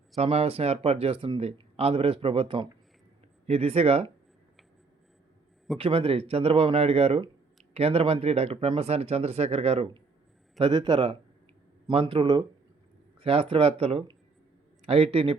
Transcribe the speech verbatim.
సమావేశం ఏర్పాటు చేస్తుంది ఆంధ్రప్రదేశ్ ప్రభుత్వం. ఈ దిశగా ముఖ్యమంత్రి చంద్రబాబు నాయుడు గారు, కేంద్ర మంత్రి డాక్టర్ పెమ్మసాని చంద్రశేఖర్ గారు, తదితర మంత్రులు, శాస్త్రవేత్తలు, ఐటీ